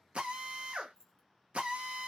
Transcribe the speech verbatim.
(no speech)